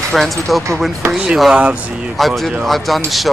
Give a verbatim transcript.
Friends with Oprah Winfrey. She um, loves you. I've, did, I've done the show.